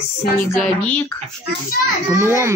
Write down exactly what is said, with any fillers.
Снеговик, гном.